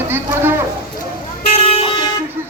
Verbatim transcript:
দিনমজুর